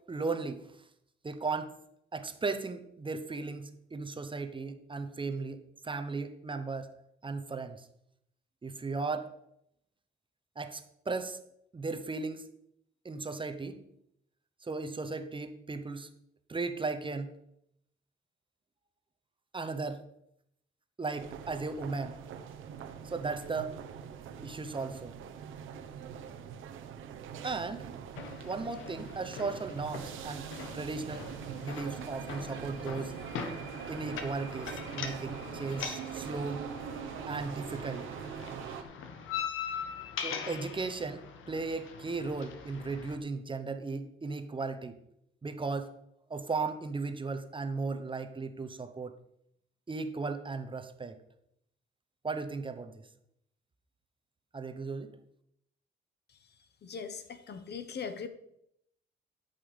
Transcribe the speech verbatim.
lonely. They can't expressing their feelings in society and family, family members and friends. If you are express their feelings in society, so in society people treat like an another like as a woman. So that's the issues also. And one more thing, a social norms and traditional beliefs often support those inequalities, making change slow and difficult. So education play a key role in reducing gender i- inequality because of farm individuals and more likely to support equal and respect. What do you think about this? Are you agree with it? Yes, I completely agree